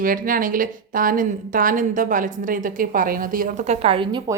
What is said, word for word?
ശിവേട്ടനാണെങ്കിൽ താൻ താൻ എന്താ ബാലചന്ദ്രൻ ഇതൊക്കെ പറയുന്നത്, അതൊക്കെ കഴിഞ്ഞു പോയ